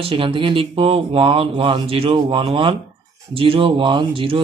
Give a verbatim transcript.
সেখান থেকে লিখবো one one zero one one zero one zero